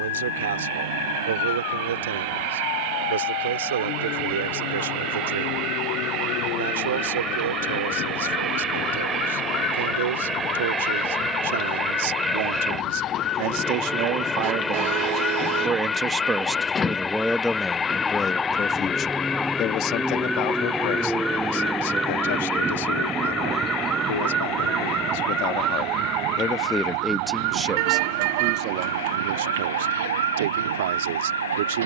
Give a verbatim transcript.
Windsor Castle, overlooking the Thames, was the place selected for the exhibition of the tomb. Natural circular terraces for its maintainers, candles, torches, chimes, lanterns, and stationary fire balloons were interspersed through the royal domain in brilliant profusion. There was something about her grace and innocence that touched the discerning young man who was by no means without a heart. Heard a fleet of eighteen ships cruised along the English coast, taking prizes which he